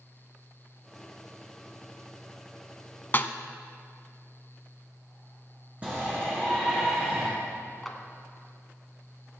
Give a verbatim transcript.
(no speech)